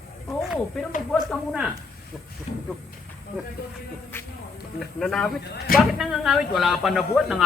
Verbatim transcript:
Oo, pero magbuhat ka muna. Nanawit. Bakit nangangawit? Wala pa nabuhat.